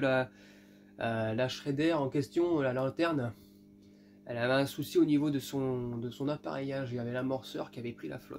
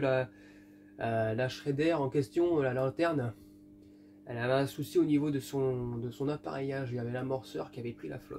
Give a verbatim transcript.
La, euh, la Shredder en question, la lanterne, elle avait un souci au niveau de son, de son appareillage. Il y avait l'amorceur qui avait pris la flotte.